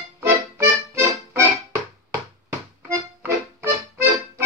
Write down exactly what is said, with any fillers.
(no speech)